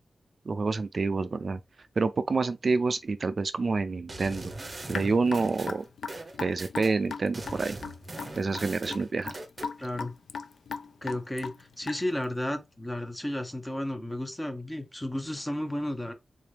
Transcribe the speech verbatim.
los juegos antiguos, ¿verdad? Pero un poco más antiguos y tal vez como de Nintendo, Play uno o P S P, Nintendo por ahí, de esas generaciones viejas. Claro. Ok, ok. Sí, sí, la verdad, la verdad soy bastante bueno. Me gusta, sí, sus gustos están muy buenos, la verdad.